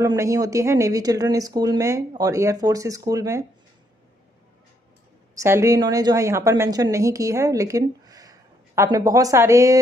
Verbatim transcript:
Problem नहीं होती है नेवी चिल्ड्रन स्कूल में और एयरफोर्स स्कूल में। सैलरी इन्होंने जो है यहाँ पर मेंशन नहीं की है, लेकिन आपने बहुत सारे